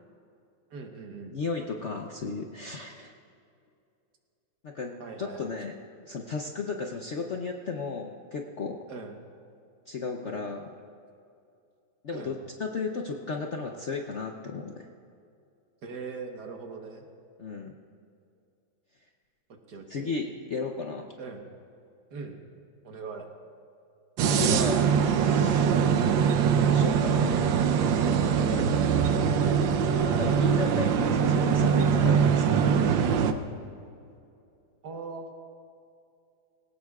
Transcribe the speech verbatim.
うんうん匂いとか、そういう、なんか、うん。はいちょっとはい。ね、そのタスクとかその仕事によっても結構うん。違うから、でもどっちうん。かというと直感型の方が強いかなって思うね。ええー、なるほどね。うん。オッケーオッケ次、やろうかな。ー。うん。うん。お願い。じゃあ、どうしようかな。じゃあ、新潟より夏が寒いところが好き。ああ。